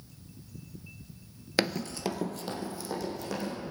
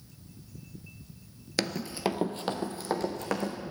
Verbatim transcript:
(no speech)